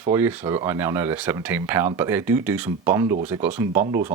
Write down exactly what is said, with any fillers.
for you, so I now know they're seventeen pounds, but they do do some bundles. They've got some bundles on